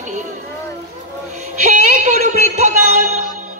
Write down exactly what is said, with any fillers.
হে গুরু বৃদ্ধগণ,